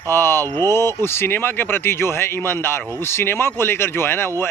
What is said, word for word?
वो उस सिनेमा के प्रति जो है ईमानदार हो, उस सिनेमा को लेकर जो है ना वो